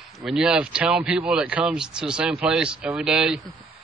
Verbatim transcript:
When you have town people that comes to the same place every day,